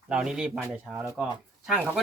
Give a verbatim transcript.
เรานี่รีบมาแต่เช้าแล้วก็ช่างเขาก็